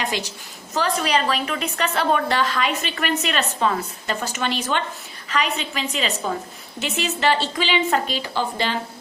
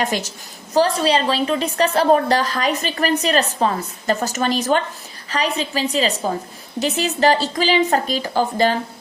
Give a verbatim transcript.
First, we are going to discuss about the high frequency response. The first one is what? High frequency response. This is the equivalent circuit of the